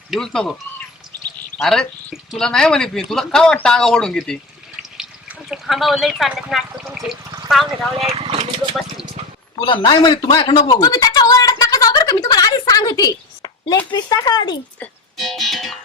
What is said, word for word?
देऊच नको. अरे तुला नाही म्हणत मी, तुला का वाटतं अंगा ओढून घेते? थांबावं लय चालत नाटक तुमचे. पाहुणे रावळे बसली. तुला नाही म्हणत, तू माझ्याकडे नको बघू. तुम्ही त्याच्या ओरडत नका जाऊ बरं का, मी तुम्हाला आधीच सांगते. लेग पीस टाका आधी.